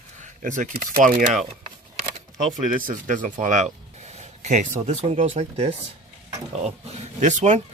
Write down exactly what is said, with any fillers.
and so it keeps falling out. Hopefully this is, doesn't fall out. Okay, so this one goes like this. Uh-oh. This one